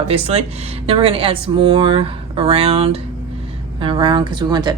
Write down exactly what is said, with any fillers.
obviously. Then we're going to add some more around and around because we want that